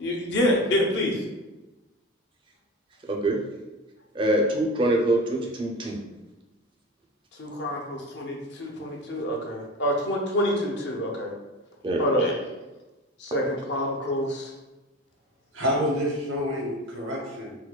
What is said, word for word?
Yeah, yeah, please. Okay. Uh, two Chronicles twenty-two two. Two Chronicles twenty-two twenty-two. Okay. Oh, uh, twenty-two two. Okay. Yeah. Hold up. Second Chronicles. How is this showing corruption?